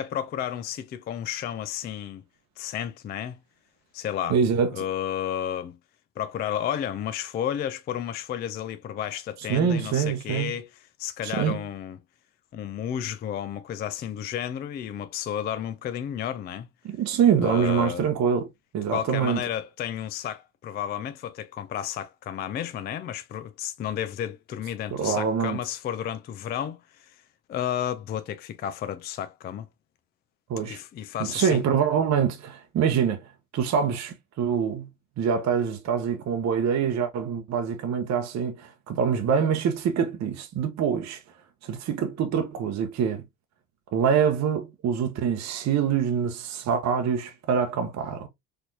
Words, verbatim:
é procurar um sítio com um chão assim decente, né? Sei lá. Exato. uh, procurar, olha, umas folhas, pôr umas folhas ali por baixo da tenda Sim, e não sei sim, sim. quê. Se calhar Sim. um, um musgo ou uma coisa assim do género e uma pessoa dorme um bocadinho melhor, né? Sim, dormes mais Uh, tranquilo. de qualquer Exatamente. maneira, tenho um saco. Provavelmente vou ter que comprar saco de cama à mesma, né? Mas pro- se não devo ter dormir dentro do saco de cama Provavelmente. se for durante o verão. Uh, vou ter que ficar fora do saco de cama e, Pois. f- e faço Sim, assim. provavelmente. Imagina, tu sabes, tu já estás, estás aí com uma boa ideia, já basicamente é assim que dormes bem, mas certifica-te disso. Depois, certifica-te de outra coisa, que é leva os utensílios necessários para acampar.